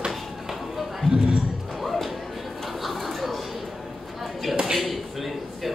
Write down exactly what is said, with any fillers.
这个